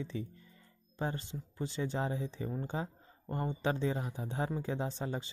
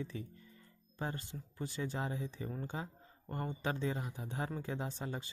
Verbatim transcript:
थी प्रश्न पूछे जा रहे थे, उनका वहाँ उत्तर दे रहा था। धर्म के दासा लक्ष्य